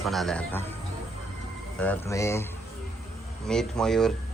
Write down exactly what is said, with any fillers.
पण आलाय आता. तर तुम्ही मीट मयूर